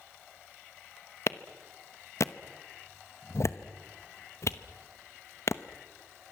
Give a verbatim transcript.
(no speech)